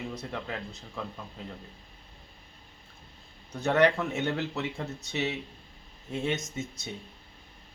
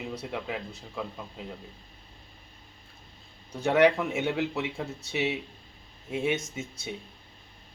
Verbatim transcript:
ইউনিভার্সিটিতে আপনার admission confirm হয়ে যাবে। তো যারা এখন এ লেভেল পরীক্ষা দিচ্ছে, এএস দিচ্ছে,